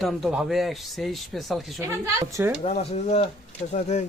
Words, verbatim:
দুর্দান্ত ভাবে সেই স্পেশাল খিচুড়ি হচ্ছে।